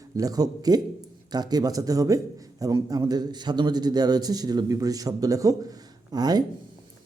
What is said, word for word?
লেখককে কাকে বাঁচাতে হবে এবং আমাদের সাত নম্বর যেটি দেওয়া রয়েছে সেটি হলো বিপরীত শব্দ লেখো। আই